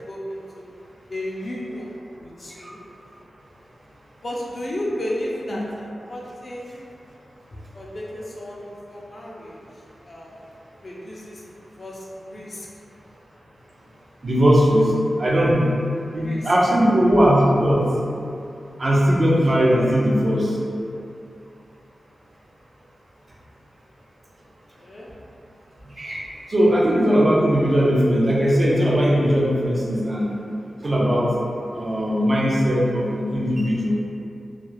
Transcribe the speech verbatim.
go into a union with you. But do you believe that cutting or dating someone before marriage uh, reduces divorce risk? Divorce risk. I don't. Risk. I've seen people who are divorced and still get married and still divorced. So I think it's all about individual difference. Like I said, it's all about individual differences and it's all about uh, mindset of individual.